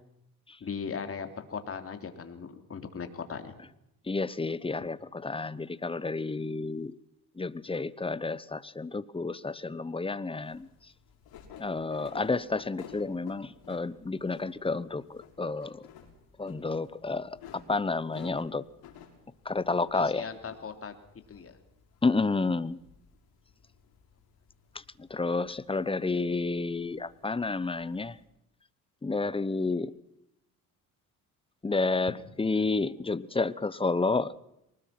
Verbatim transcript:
di area perkotaan aja kan untuk naik kotanya. Iya sih, di area perkotaan. Jadi kalau dari Jogja itu ada stasiun Tugu, stasiun Lemboyangan. Uh, ada stasiun kecil yang memang uh, digunakan juga untuk uh, untuk uh, apa namanya untuk kereta lokal ya. Antar kota itu ya. Mm-mm. Terus kalau dari apa namanya dari dari Jogja ke Solo